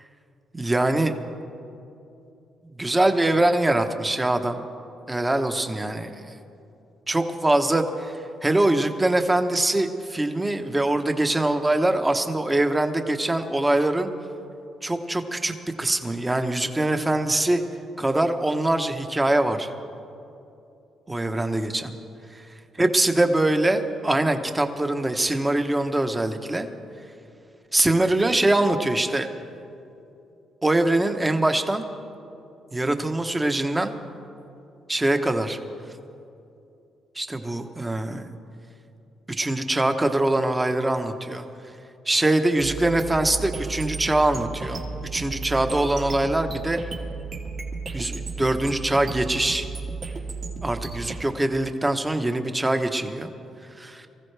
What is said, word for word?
Yani güzel bir evren yaratmış ya adam. Helal olsun yani. Çok fazla, hele o Yüzüklerin Efendisi filmi ve orada geçen olaylar aslında o evrende geçen olayların çok çok küçük bir kısmı. Yani Yüzüklerin Efendisi kadar onlarca hikaye var o evrende geçen. Hepsi de böyle aynen kitaplarında, Silmarillion'da özellikle. Silmarillion şey anlatıyor işte, o evrenin en baştan yaratılma sürecinden şeye kadar, işte bu e, üçüncü çağa kadar olan olayları anlatıyor. Şeyde Yüzüklerin Efendisi de üçüncü çağı anlatıyor. Üçüncü çağda olan olaylar, bir de yüz, dördüncü çağa geçiş. Artık yüzük yok edildikten sonra yeni bir çağa geçiliyor.